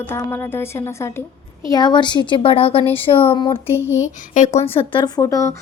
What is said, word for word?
होता आम्हाला दर्शनासाठी। या वर्षीची बडा गणेश मूर्ती ही एकोणसत्तर फूट